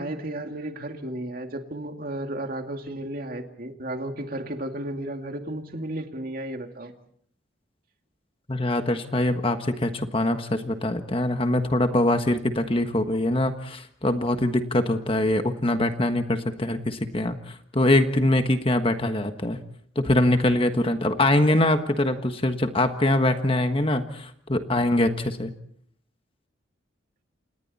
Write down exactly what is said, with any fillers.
आए थे यार, मेरे घर क्यों नहीं आए? जब तुम अ, राघव से मिलने आए थे, राघव के घर के बगल में मेरा घर है, तुम मुझसे मिलने क्यों नहीं आए ये बताओ। अरे आदर्श भाई, अब आपसे क्या छुपाना, अब सच बता देते हैं यार। हमें थोड़ा बवासीर की तकलीफ हो गई है ना, तो अब बहुत ही दिक्कत होता है, ये उठना बैठना नहीं कर सकते हर किसी के यहाँ। तो एक दिन में एक ही के यहाँ बैठा जाता है। तो फिर हम निकल गए तुरंत। अब आएंगे ना आपकी तरफ, तो सिर्फ जब आपके यहाँ बैठने आएंगे ना, तो आएंगे अच्छे से।